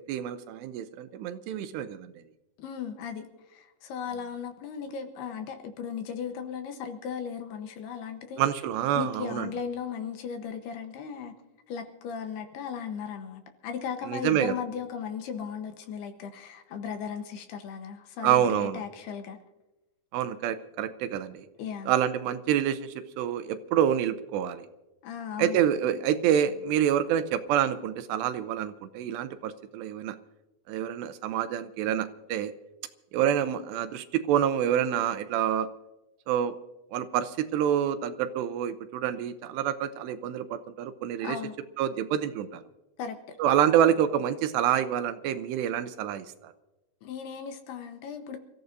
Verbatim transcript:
పెట్టి మనకు సహాయం చేశారంటే మంచి విషయమే కదండీ అది. హ్మ్. అది. సో, అలా ఉన్నప్పుడు నీకు ఆహ్, అంటే ఇప్పుడు నిజ జీవితంలోనే సరిగ్గా లేరు మనుషులు. అలాంటిది మనుషులు. ఆ! నీకీ అవునండి. ఆన్‌లైన్‌లో మంచిగా దొరికారంటే లక్ అన్నట్టు అలా అన్నారనమాట. అది కాక మన నిజమే ఇద్దరి మధ్య గదండీ. ఒక మంచి బాండొచ్చింది. లైక్ బ్రదర్ అండ్ సిస్టర్ లాగా. సో, అది గ్రేట్ అవునవును. యాక్చువల్‌గా. అవును. కరెక్ట్ కరెక్టే కదండీ. యాహ్! అలాంటి మంచి రిలేషన్‌షిప్స్ ఎప్పుడూ నిలుపుకోవాలి. ఆ! అయితే అవును. ఆహ్, అయితే మీరు ఎవరికైనా చెప్పాలనుకుంటే, సలహాలు ఇవ్వాలనుకుంటే, ఇలాంటి పరిస్థితుల్లో ఏవైనా ఎవరైనా సమాజానికి ఏదైనా అంటే ఎవరైనా మ ఆహ్, దృష్టికోణం ఎవరైనా ఇట్లా సో, వాళ్ళ పరిస్థితులు తగ్గట్టు ఇప్పుడు చూడండి చాలా రకాల చాలా ఇబ్బందులు పడుతుంటారు. కొన్ని అవును. రిలేషన్‌షిప్స్‌లో దెబ్బతింటుంటారు. కరెక్ట్. సో, అలాంటి వాళ్ళకి ఒక మంచి సలహా ఇవ్వాలంటే మీరు ఎలాంటి సలహా ఇస్తారు? నేనేమిస్తా అంటే ఇప్పుడు